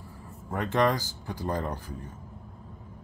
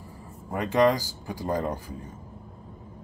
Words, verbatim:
Right, guys? Put the light off for you.